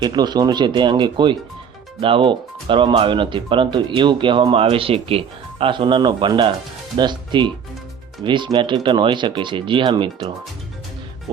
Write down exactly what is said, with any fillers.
કેટલું સોનું છે તે અંગે કોઈ દાવો કરવામાં આવ્યો નથી, પરંતુ એવું કહેવામાં આવે છે કે આ સોનાનો ભંડાર દસથી વીસ મેટ્રિક ટન હોઈ શકે છે। જી હા મિત્રો,